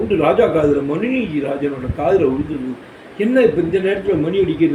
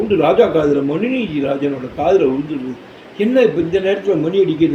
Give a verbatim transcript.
ராஜா காதில் மணிநீதி ராஜனோட காதில் விழுந்துருது. என்ன இப்போ இந்த நேரத்தில் மணி அடிக்கிறது?